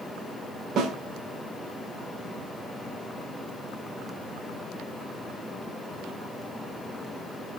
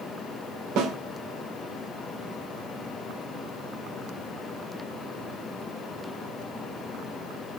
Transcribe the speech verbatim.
(no speech)